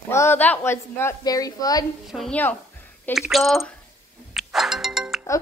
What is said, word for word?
Well, that was not very fun. So, no, let's go.